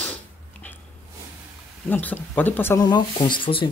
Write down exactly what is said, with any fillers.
Não, pode passar normal, como se fosse